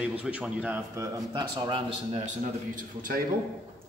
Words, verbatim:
tables which one you'd have, but um, that's our Anderson there. It's another beautiful table.